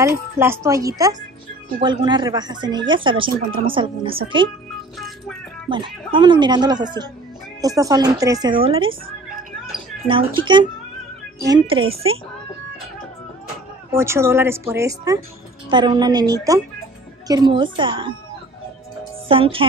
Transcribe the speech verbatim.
Las toallitas, hubo algunas rebajas en ellas, a ver si encontramos algunas, ¿ok? Bueno, vámonos mirándolas así. Estas salen trece dólares. Náutica en trece. ocho dólares por esta, para una nenita. ¡Qué hermosa! Sun